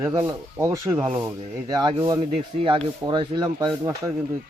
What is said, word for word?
Result অবশ্যই ভালো হবে। এই যে আগেও আমি দেখছি, আগে পড়াইছিলাম প্রাইভেট মাস্টার, কিন্তু